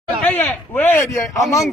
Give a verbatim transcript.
Hey, where are you? Among